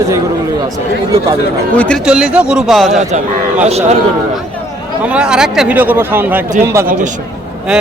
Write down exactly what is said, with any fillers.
যে গরুগুলো আছে এগুলো পাবে পঁয়ত্রিশ চল্লিশ দাও গরু পাওয়া যায়। আমরা আর একটা ভিডিও করবো শাওন ভাই, অবশ্যই।